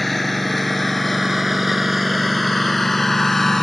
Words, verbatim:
(no speech)